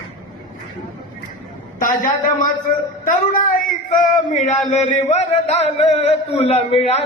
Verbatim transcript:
ताज्या दमाच तरुणाईचं मिळालं रे वरदान, तुला मिळालं